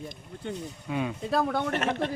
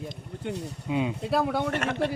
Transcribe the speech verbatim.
এটা মোটামুটি